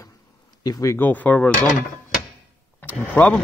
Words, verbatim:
if we go forward on, probably